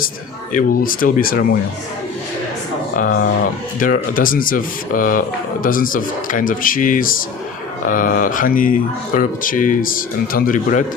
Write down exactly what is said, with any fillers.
it will still be ceremonial. Uh, there are dozens of uh, dozens of kinds of cheese, uh, honey, herb cheese, and tandoori bread.